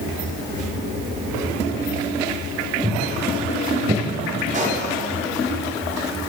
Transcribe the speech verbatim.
(no speech)